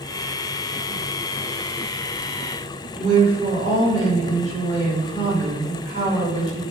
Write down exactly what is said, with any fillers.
Wherefore all men enjoy in common the power which